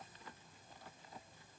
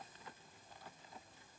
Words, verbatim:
(no speech)